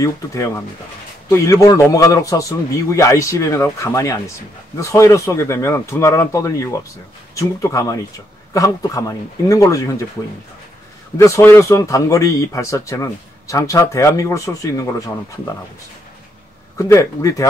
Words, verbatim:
미국도 대응합니다. 또 일본을 넘어가도록 쐈으면 미국이 아이씨비엠이라고 가만히 안 있습니다. 근데 서해를 쏘게 되면 두 나라는 떠들 이유가 없어요. 중국도 가만히 있죠. 그러니까 한국도 가만히 있는 걸로 지금 현재 보입니다. 근데 서해를 쏜 단거리 이 발사체는 장차 대한민국을 쏠 수 있는 걸로 저는 판단하고 있습니다. 근데 우리 대한